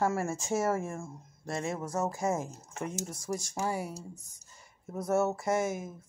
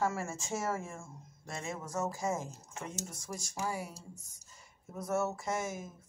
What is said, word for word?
I'm going to tell you that it was okay for you to switch lanes. It was okay